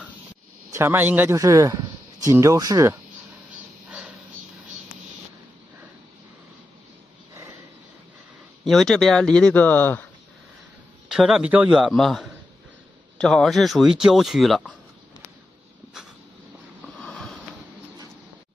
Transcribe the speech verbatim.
前面应该就是锦州市。因为这边离那个车站比较远嘛，这好像是属于郊区了。